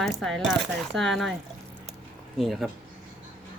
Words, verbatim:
ใส่ลาบใส่ซ่าหน่อยนี่นะครับ